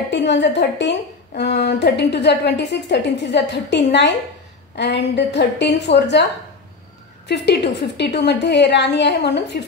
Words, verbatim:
thirteen ones are thirteen, uh, thirteen twos are twenty-six, thirteen threes are thirty-nine and thirteen fours are fifty-two. fifty-two मध्ये राणी आहे म्हणून